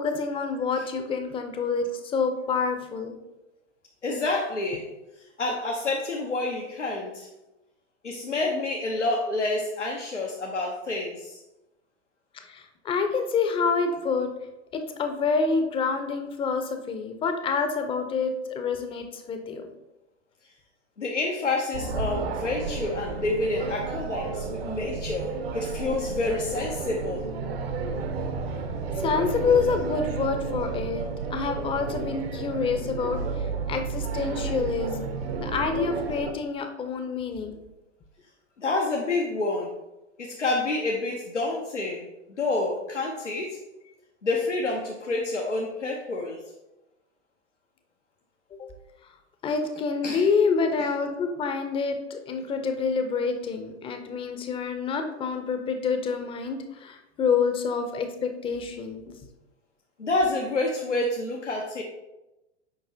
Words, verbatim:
Focusing on what you can control is so powerful. Exactly. And accepting what you can't. It's made me a lot less anxious about things. I can see how it would. It's a very grounding philosophy. What else about it resonates with you? The emphasis on virtue and living in accordance with nature, it feels very sensible. Sensible is a good word for it. I have also been curious about existentialism, the idea of creating your own meaning. That's a big one. It can be a bit daunting, though, can't it? The freedom to create your own purpose. It can be, but I also find it incredibly liberating. It means you are not bound by predetermined roles of expectations. That's a great way to look at it.